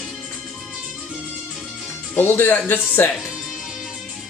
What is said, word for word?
But we'll do that in just a sec.